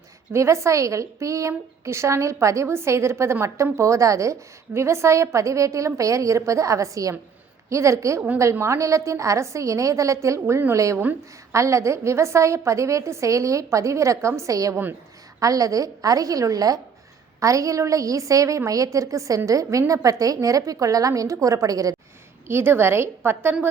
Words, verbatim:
விவசாயிகள் பிஎம் கிசானில் பதிவு செய்திருப்பது மட்டும் போதாது, விவசாய பதிவேட்டிலும் பெயர் இருப்பது அவசியம். இதற்கு உங்கள் மாநிலத்தின் அரசு இணையதளத்தில் உள்நுழையவும் அல்லது விவசாய பதிவேட்டு செயலியை பதிவிறக்கம் செய்யவும் அல்லது அருகிலுள்ள அருகிலுள்ள இ சேவை மையத்திற்கு சென்று விண்ணப்பத்தை நிரப்பிக் கொள்ளலாம் என்று கூறப்படுகிறது. இதுவரை பத்தொன்பது